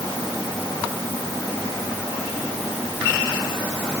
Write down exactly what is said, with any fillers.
(no speech)